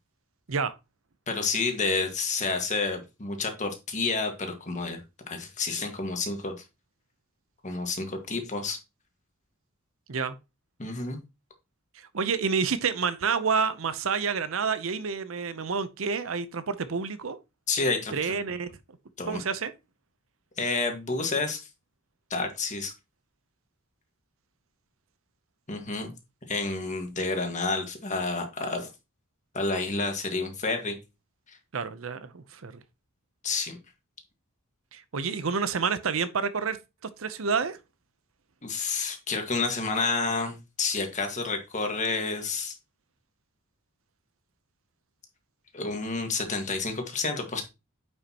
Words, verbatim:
Ya. Pero sí, de, se hace mucha tortilla, pero como de, existen como cinco, como cinco tipos. Ya. Ujú. Oye, y me dijiste Managua, Masaya, Granada, y ahí me, me, me muevo en qué? ¿Hay transporte público? Sí, hay transporte. ¿Trenes? ¿Cómo se hace? Eh, buses, taxis. Ujú. En, de Granada al- a, a, a la isla sería un ferry. Claro, ya, un ferry. Sí. Oye, ¿y con una semana está bien para recorrer estas tres ciudades? Uf, quiero que una semana, si acaso recorres un setenta y cinco por ciento, pues.